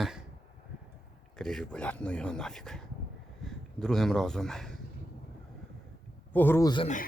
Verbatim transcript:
Крижі болять, ну його нафіг. Другим разом погрузимо.